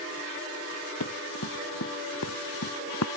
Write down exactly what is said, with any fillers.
(no speech)